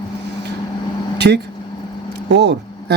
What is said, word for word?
ठीक। और